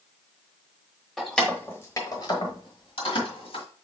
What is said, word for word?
(no speech)